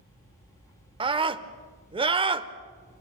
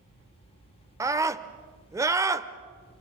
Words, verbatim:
Ah! Ah!